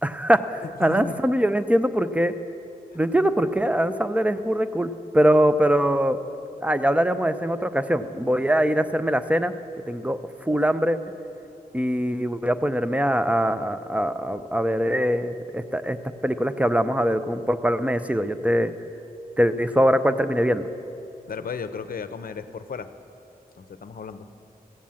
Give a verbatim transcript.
Adam Sandler, yo no entiendo por qué. No entiendo por qué Adam Sandler es burda de cool. Pero, pero. Ah, ya hablaremos de eso en otra ocasión. Voy a ir a hacerme la cena, que tengo full hambre. Y voy a ponerme a, a- a- a- a ver eh, esta- estas películas que hablamos, a ver con- por cuál me decido. Yo te, te aviso ahora cuál terminé viendo. Dale, pues yo creo que voy a comer es por fuera. Entonces estamos hablando.